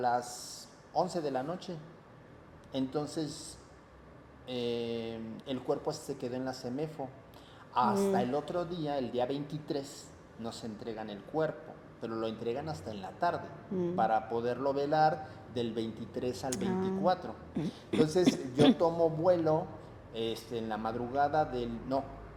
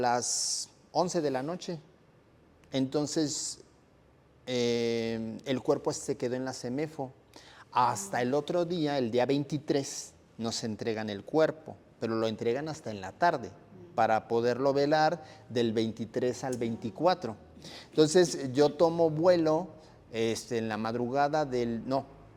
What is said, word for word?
las once de la noche. Entonces, eh, el cuerpo se quedó en la CEMEFO. Hasta mm. el otro día, el día veintitrés, nos entregan el cuerpo, pero lo entregan hasta en la tarde mm. para poderlo velar del veintitrés al veinticuatro. Ah. Entonces, yo tomo vuelo este, en la madrugada del... No,